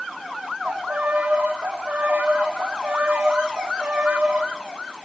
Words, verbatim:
(no speech)